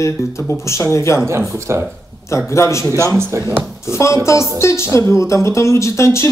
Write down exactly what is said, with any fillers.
to było puszczanie wianków. Wianków, tak. Tak, graliśmy tam. Z tego, Fantastyczne było tam, bo tam ludzie tańczyli.